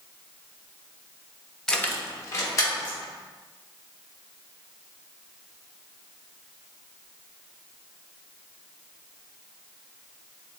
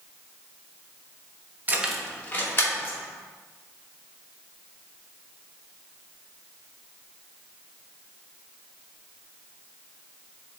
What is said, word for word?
(no speech)